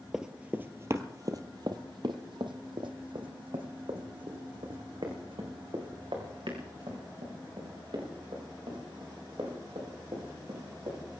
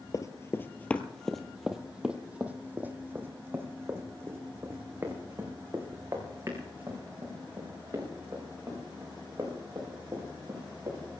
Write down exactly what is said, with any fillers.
(no speech)